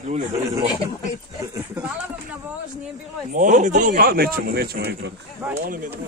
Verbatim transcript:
Ljulje, da vidimo. Hvala vam na vožnji, bilo je... Molim mi drugi. Nećemo, nećemo. Molim mi drugi.